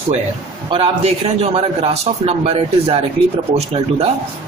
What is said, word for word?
Square. और आप देख रहे हैं जो हमारा ग्रासहॉफ number it is directly proportional to the